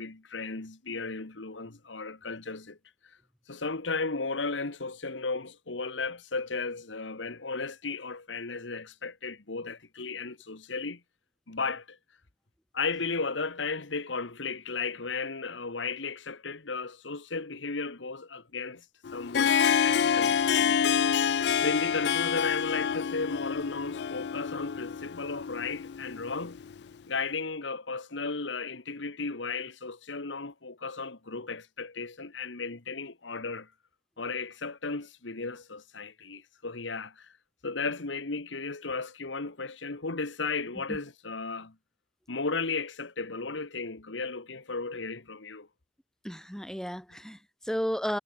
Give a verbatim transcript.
trends, peer influence, or culture shift. So sometimes moral and social norms overlap, such as uh, when honesty or fairness is expected both ethically and socially. But I believe other times they conflict, like when uh, widely accepted uh, social behavior goes against someone's ethical belief. So in the conclusion, I would like to say moral norms focus on principle of right and wrong, guiding uh, personal uh, integrity, while social norm focus on group expectation and maintaining order or acceptance within a society. So yeah, so that's made me curious to ask you one question: who decide what is uh, morally acceptable? What do you think? We are looking forward to hearing from you. Yeah. So, uh,